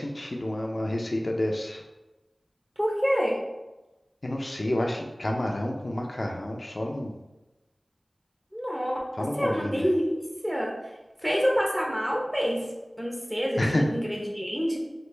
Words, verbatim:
sentido uma, uma receita dessa. Por quê? Eu não sei, eu acho que camarão com macarrão só no, só no Nossa, é uma molhinho. delícia. Fez eu passar mal, fez? Eu não sei, às vezes tem um ingrediente.